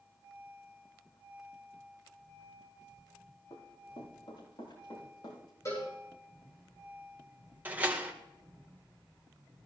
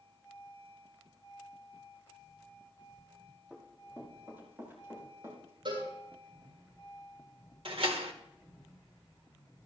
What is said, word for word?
(no speech)